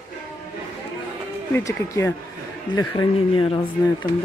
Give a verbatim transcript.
Видите, какие для хранения разные там